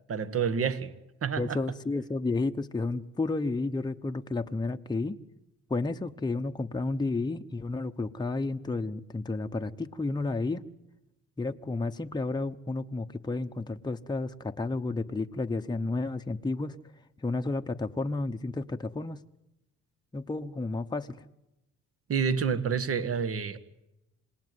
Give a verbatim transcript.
para todo el viaje. Esos, sí, esos viejitos que son puro D V D. Yo recuerdo que la primera que vi fue en eso, que uno compraba un D V D y uno lo colocaba ahí dentro del, dentro del aparatico y uno la veía. Y era como más simple. Ahora uno como que puede encontrar todos estos catálogos de películas, ya sean nuevas y antiguas, en una sola plataforma o en distintas plataformas. Es un poco como más fácil. Y de hecho me parece, eh,